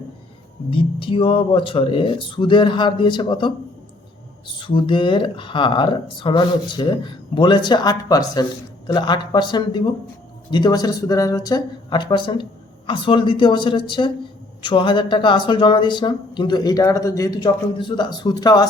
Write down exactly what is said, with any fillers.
দ্বিতীয় বছরে সুদের হার দিয়েছে কত, সুদের হার সমান হচ্ছে বলেছে আট পার্সেন্ট, তাহলে আট পার্সেন্ট দিব। দ্বিতীয় বছরে সুদের হার হচ্ছে আট পার্সেন্ট। আসল দ্বিতীয় বছর হচ্ছে ছ হাজার টাকা আসল জমা দিয়েছিলাম, কিন্তু এই টাকাটা তো যেহেতু চক্রবৃদ্ধি সুদ, সুদটাও